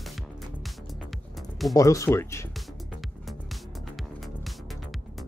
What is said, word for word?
O Borrel Sword.